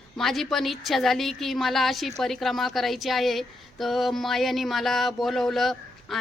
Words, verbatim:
माझी पण इच्छा झाली की मला अशी परिक्रमा करायची आहे, तर मायाने मला बोलवलं